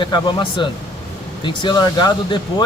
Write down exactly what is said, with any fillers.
acaba amassando. Tem que ser largado depois